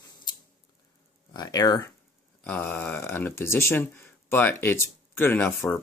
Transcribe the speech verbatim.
uh, error uh, on the position, but it's good enough for